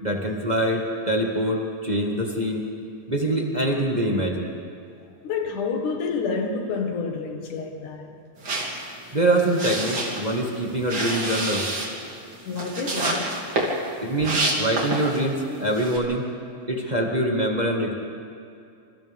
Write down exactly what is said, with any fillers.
that can fly, teleport, change the scene, basically anything they imagine. But how do they learn to control dreams like that? There are some techniques. One is keeping a dream journal. What is that? It means writing your dreams every morning. It helps you remember and